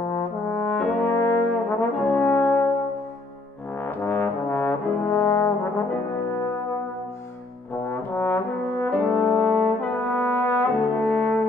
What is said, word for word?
(no speech)